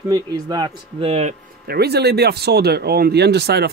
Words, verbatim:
me is that the there is a little bit of solder on the underside of